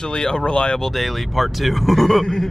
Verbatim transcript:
Actually, a reliable daily part two.